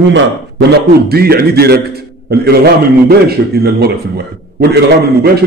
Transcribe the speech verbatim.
ثم ونقول دي يعني ديركت، الإرغام المباشر إلى الوضع في الواحد، والإرغام المباشر